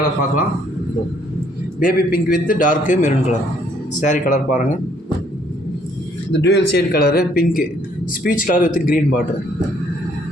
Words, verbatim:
Colour பார்க்கலாம். Baby pink with torque maroon colour sari colour பாருங்கள். இந்த dual shade colour pink, speech colour with green border.